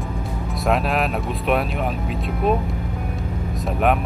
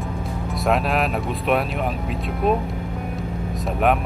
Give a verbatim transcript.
Sana nagustuhan nyo ang video ko. Salamat.